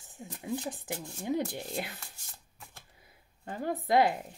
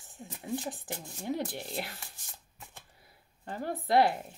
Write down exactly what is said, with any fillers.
This is an interesting energy, I must say.